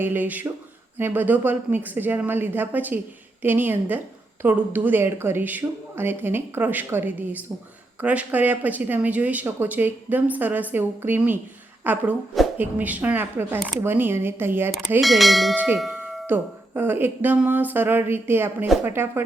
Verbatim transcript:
લઈ લઈશું અને બધો પલ્પ મિક્સર જારમાં લીધા પછી તેની અંદર થોડું દૂધ એડ કરીશું અને તેને ક્રશ કરી દઈશું. ક્રશ કર્યા પછી તમે જોઈ શકો છો એકદમ સરસ એવું ક્રીમી આપણું એક મિશ્રણ આપણી પાસે બની અને તૈયાર થઈ ગયેલું છે. તો એકદમ સરળ રીતે આપણે ફટાફટ